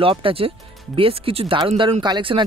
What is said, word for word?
Loft আছে, বেশ কিছু দারুণ দারুণ কালেকশন আছে।